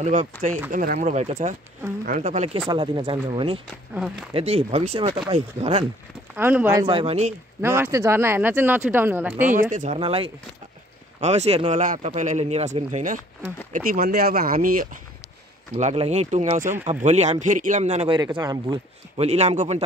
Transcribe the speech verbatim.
अनुभव चाहिँ एकदमै राम्रो भएको छ। हामी तपाईलाई के सल्लाह दिन चाहन्छौँ भने यदि भविष्यमा तपाई धरान आउनु भयो भने नमस्ते झरना हेर्न चाहिँ नछुटाउनु होला। त्यही हो, नमस्ते झरनालाई अवश्य हेर्नु होला, तपाईलाई अहिले निराश गर्नु छैन। यति भन्दै अब हामी भ्लगलाई यहीँ टुङ्गाउँछौँ। अब भोलि हामी फेरि इलाम जान गइरहेको छौँ। हामी भोलि इलामको पनि